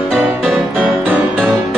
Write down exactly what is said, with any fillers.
(no speech)